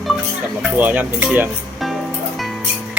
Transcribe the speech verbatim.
กับมะพร้าวยำเชียง